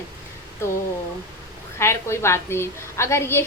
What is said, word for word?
तो खैर कोई बात नहीं, अगर ये